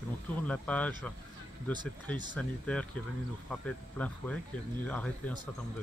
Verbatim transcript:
On tourne la page de cette crise sanitaire qui est venue nous frapper de plein fouet, qui est venue arrêter un certain nombre de